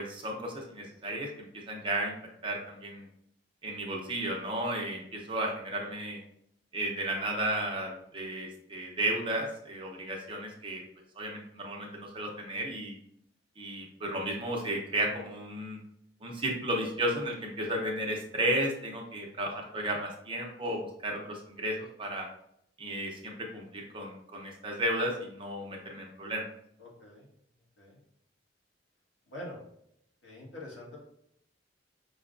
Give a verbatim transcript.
pues, son cosas innecesarias que empiezan ya a impactar también en mi bolsillo, ¿no? Eh, empiezo a generarme, eh, de la nada, de, este, deudas, eh, obligaciones que, pues, obviamente, normalmente no suelo tener y y, pues, lo mismo se crea como un un círculo vicioso en el que empiezo a tener estrés, tengo que trabajar todavía más tiempo, buscar otros ingresos para, eh, siempre cumplir con con estas deudas y no meterme en problemas. Okey, okey. Bueno, es interesante